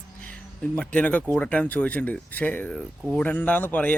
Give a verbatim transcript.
മറ്റേനൊക്കെ കൂടട്ടെ എന്ന് ചോദിച്ചിട്ടുണ്ട്. പക്ഷേ കൂടണ്ടെന്ന് പറയാൻ